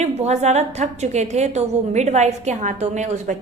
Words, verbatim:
बहुत ज़्यादा थक चुके थे तो वो मिडवाइफ के हाथों में उस बच्चे